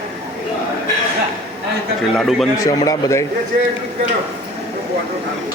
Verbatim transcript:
લાડુ બનશે હમણાં બધાય.